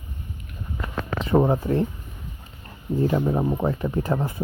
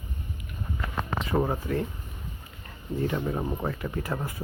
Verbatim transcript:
শুভরাত্রি। জিরা বের আম্মু কয়েকটা পিঠা ভাজতে